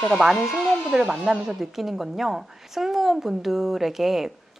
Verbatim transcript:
제가 많은 승무원분들을 만나면서 느끼는 건요, 승무원분들에게